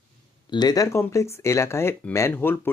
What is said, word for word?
leather complex এলাকায় manhole